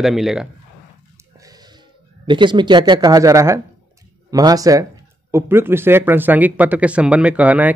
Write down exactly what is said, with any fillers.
मिलेगा। देखिए इसमें क्या क्या कहा जा रहा है। महाशय, उपयुक्त विषयक प्रासंगिक पत्र के संबंध में कहना है